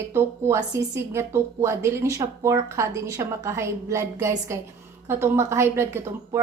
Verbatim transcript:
tukwa, sisig nga tukwa, dili ni siya pork ha, dili ni siya maka high blood guys, kay katong maka high blood katong pork